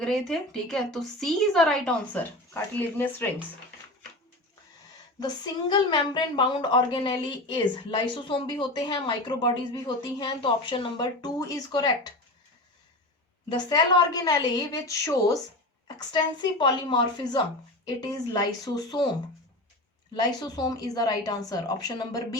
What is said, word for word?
रहे थे, ठीक है। तो सी is the right answer, cartilaginous rings. The single membrane bound organelle is, lysosome भी होते हैं, माइक्रोबॉडीज भी होती हैं, तो option number two is correct. The cell organelle which shows extensive polymorphism, it is lysosome. Lysosome is the right answer, option number B.